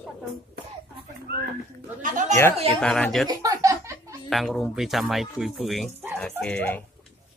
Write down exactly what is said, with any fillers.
Ya, kita lanjut. Kita ngerumpi sama ibu-ibu ini. Oke.